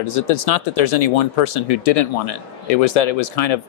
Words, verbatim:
is that it's not that there's any one person who didn't want it. It was that it was kind of